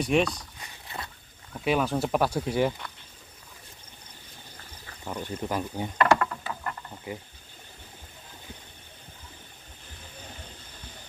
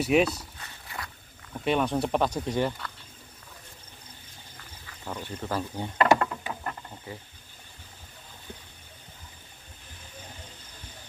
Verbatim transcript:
guys. Oke, langsung cepet aja guys ya. Taruh situ tangkuknya. Oke.